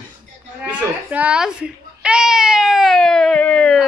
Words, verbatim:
Miso. Ras.